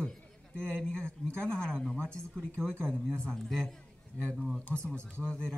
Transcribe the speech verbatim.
で三日野原のまちづくり協議会の皆さんであのコスモスを育てられ